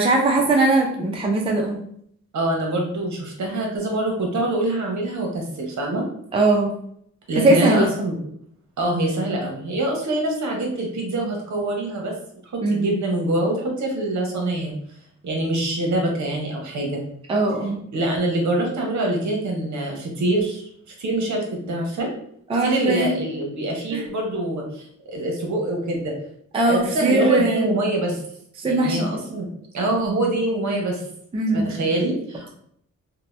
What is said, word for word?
مش عارفة حاسة إن أنا متحمسة أدوقها. اه انا برضو شفتها كذا مره، كنت اقعد اقول هعملها واكسل، فاهمه. اه بس هي لكن انا سهلة. اصلا، اه هي سهله قوي، هي اصلا هي نفس عجينه البيتزا، وهتكوريها بس وتحطي امم. الجبنه من جواها وتحطيها في الصينيه، يعني مش دبكه يعني او حاجه. اه اه لا انا اللي جربت اعمله قبل كده كان فطير، فطير مشلتت ده، عارفه؟ اه فطير عارفاه. اللي, اللي بيبقى فيه برضو سجق وكده. اه اساسا فطير. هو دقيق وميه بس، فطير يعني هي محشي. اصلا اه هو دقيق وميه بس، امم. فتخيلي.